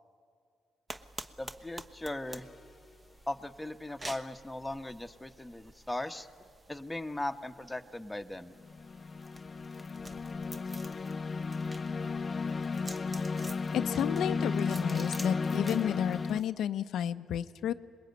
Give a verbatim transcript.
The future of the Filipino farm is no longer just written in the stars, it's being mapped and protected by them. It's humbling to realize that even with our twenty twenty-five breakthrough,